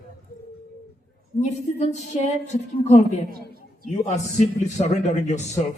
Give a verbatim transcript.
Nie wstydząc się przed kimkolwiek. You are simply surrendering yourself